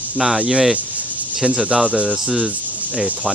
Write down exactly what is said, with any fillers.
那因为牵扯到的是诶团。